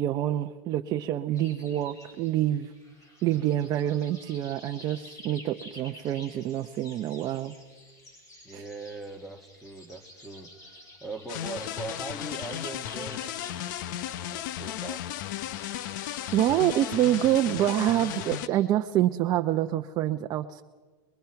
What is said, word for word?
your own location, leave work, leave leave the environment you are, and just meet up with some friends you've not seen in a while. Yeah, that's true. That's true. Uh, but, but, but how do you, how do you enjoy? Well, it's been good, but I have I just seem to have a lot of friends out